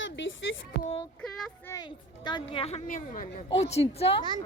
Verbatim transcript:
미스 스코 클래스에 있던 애 한 명 만났어. 어 진짜? 난